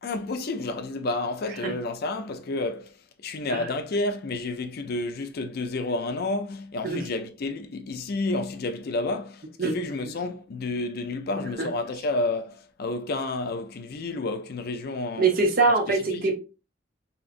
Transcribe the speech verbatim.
Impossible. Je leur dis, bah en fait, euh, j'en sais rien parce que euh, je suis né à Dunkerque, mais j'ai vécu de juste de zéro à un an. Et ensuite, j'ai habité li- ici, ensuite, j'ai habité là-bas. Ce qui fait que je me sens de, de nulle part. Je me sens rattaché à, à aucun, à aucune ville ou à aucune région Mais en, c'est en ça, en fait, c'est que spécifique. t'es